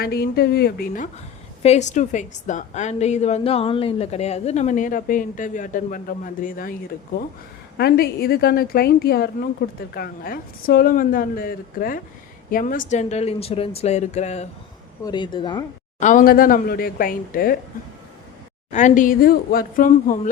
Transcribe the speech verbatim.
And interview எப்படின்னா face to face தான். And இது வந்து ஆன்லைனில் கிடையாது, நம்ம நேராக போய் இன்டர்வியூ அட்டன் பண்ணுற மாதிரி தான் இருக்கும். அண்டு இதுக்கான கிளைண்ட் யாருன்னு கொடுத்துருக்காங்க. சோழவந்தானில் இருக்கிற எம்எஸ் ஜென்ரல் இன்சூரன்ஸில் இருக்கிற ஒரு இது தான், அவங்க தான் நம்மளுடைய கிளைண்ட்டு. அண்டு இது ஒர்க் ஃப்ரம் ஹோமில்